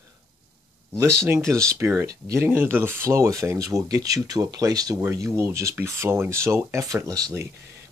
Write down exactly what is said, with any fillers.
Listening to the Spirit, getting into the flow of things will get you to a place to where you will just be flowing so effortlessly